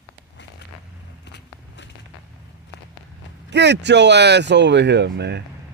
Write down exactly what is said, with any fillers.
Get your ass over here, man.